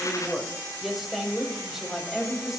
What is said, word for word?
will work. Yet staying with you, you shall have every